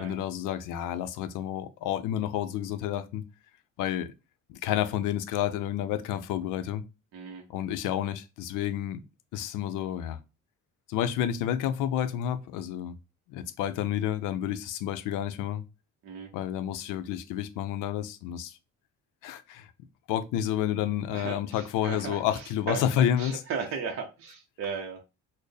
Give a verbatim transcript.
Wenn du da so sagst: „Ja, lass doch jetzt auch mal au immer noch auf unsere Gesundheit achten“, weil keiner von denen ist grade in irgend 'ner Wettkampfvorbereitung Mhm. und ich ja auch nicht. Deswegen ist es immer so, ja zum Beispiel, wenn ich 'ne Wettkampfvorbereitung habe, also jetzt bald dann wieder, dann würde ich das zum Beispiel gar nicht mehr machen, Mhm. weil da muss ich ja wirklich Gewicht machen und alles und das bockt nicht so, wenn du dann, äh, am Tag vorher so acht Kilo Wasser verlieren willst. Ja, ja, ja.